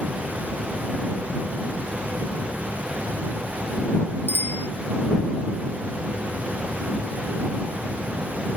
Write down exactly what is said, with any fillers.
(no speech)